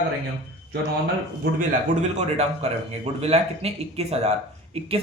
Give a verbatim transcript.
करेंगे जो normal goodwill है, गुडविल को डिडम्प करेंगे। गुडविल है कितनी, इक्कीस हजार इक्कीस